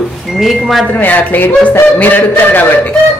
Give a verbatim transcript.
మీకు మాత్రమే అట్లా ఏడిపిస్తారు, మీరు అడుగుతారు కాబట్టి.